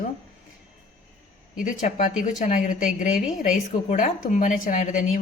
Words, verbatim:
ಇದು ಚಪಾತಿಗೂ ಚೆನ್ನಾಗಿರುತ್ತೆ, ಗ್ರೇವಿ ರೈಸ್ಗೂ ಕೂಡ ತುಂಬಾನೇ ಚೆನ್ನಾಗಿರುತ್ತೆ. ನೀವು